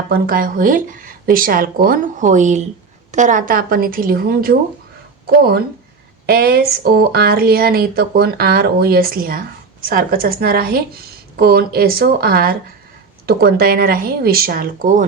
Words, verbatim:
आपण काय होईल, विशाल कोण होईल. तर आता आपण इथे लिहून घेऊ. कोण एस ओ आर लिहा, नाही तर कोण आर ओ एस लिहा, सारखंच असणार आहे. कोण एस ओ आर तो कोणता येणार आहे, विशाल कोण.